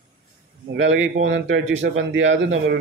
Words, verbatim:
Maglalagay po ng third choice sa pandiado, number